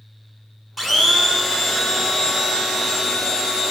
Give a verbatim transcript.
(no speech)